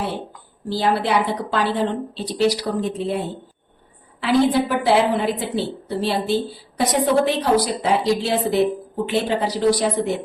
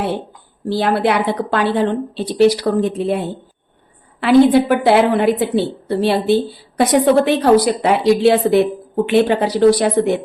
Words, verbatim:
आहे. मी यामध्ये अर्धा कप पाणी घालून याची पेस्ट करून घेतलेली आहे. आणि ही झटपट तयार होणारी चटणी तुम्ही अगदी कशासोबतही खाऊ शकता. इडली असू देत, कुठल्याही प्रकारचे डोसे असू देत,